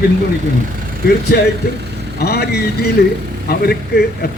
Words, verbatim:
പിന്തുണയ്ക്കുന്നു. തീർച്ചയായിട്ടും ആ രീതിയിൽ അവർക്ക്